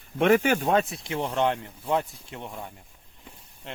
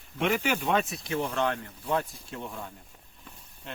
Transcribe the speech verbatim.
Берете двадцять кілограмів, двадцять кілограмів.